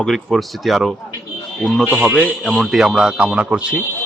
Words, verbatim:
সামগ্রিক পরিস্থিতি আরও উন্নত হবে এমনটি আমরা কামনা করছি।